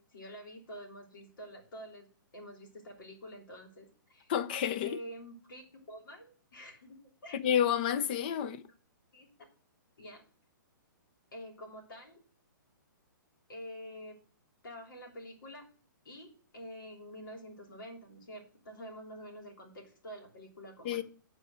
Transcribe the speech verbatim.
Si yo la vi, todos hemos visto, la, todos hemos visto esta película, entonces. Ok. Eh, Pretty Woman. Pretty Woman, sí. Muy... Ya. Eh, como tal, eh, trabajé en la película y en mil novecientos noventa, ¿no es cierto? Ya sabemos más o menos el contexto de la película como sí.